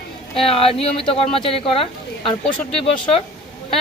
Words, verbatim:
নিয়মিত কর্মচারী করা আর পঁয়ষট্টি বছর